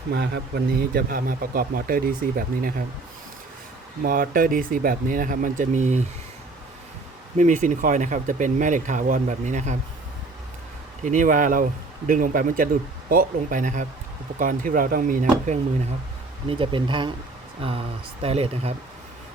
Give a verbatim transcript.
มาครับวันนี้จะพามาประกอบมอเตอร์ ดี ซี แบบนี้นะครับมอเตอร์ ดี ซี แบบนี้นะครับมันจะมีไม่มีฟินคอยนะครับจะเป็นแม่เหล็กถาวรแบบนี้นะครับทีนี้ว่าเราดึงลงไปมันจะดุดโป๊ะลงไปนะครับอุปกรณ์ที่เราต้องมีนะครับเครื่องมือนะครับนี่จะเป็นทั้งสแตนเลสนะครับ